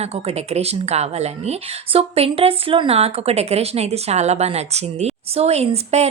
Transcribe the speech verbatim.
నాకు ఒక డెకరేషన్ కావాలని. సో పింట్రెస్ట్లో నాకు ఒక డెకరేషన్ అయితే చాలా బాగా నచ్చింది. So inspire